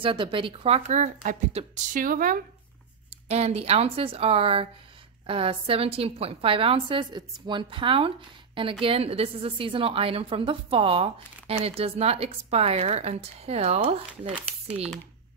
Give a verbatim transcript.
These are the Betty Crocker. I picked up two of them, and the ounces are uh, seventeen point five ounces. It's one pound. And again, this is a seasonal item from the fall, and it does not expire until, let's see,